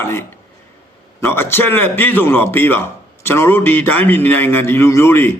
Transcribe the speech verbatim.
နဲ့เนาะအချက်လက်ပြည့်စုံတော့ပေးပါကျွန်တော်တို့ဒီတိုင်းပြည်နိုင်ငံဒီလူမျိုးတွေ